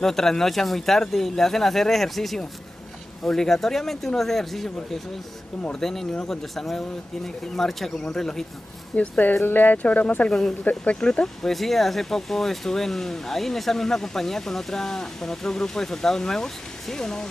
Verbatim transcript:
lo trasnochan muy tarde y le hacen hacer ejercicio. Obligatoriamente uno hace ejercicio porque eso es como ordenen y uno cuando está nuevo tiene que marcha como un relojito. ¿Y usted le ha hecho bromas a algún recluta? Pues sí, hace poco estuve en, ahí en esa misma compañía con, otra, con otro grupo de soldados nuevos. Sí, uno